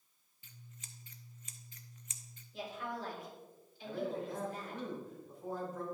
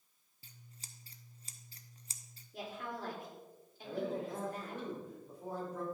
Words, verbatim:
Yet how like, and we will pass that. Before I broke